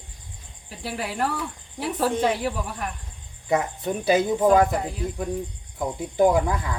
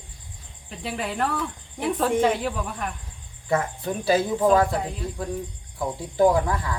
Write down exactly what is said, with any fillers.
เป็นจังไดเนาะยังสนใจอยู่บ่บ่ค่ะก็สนใจอยู่เพราะว่าสถิติเพิ่นเข้าติดต่อกันมาหา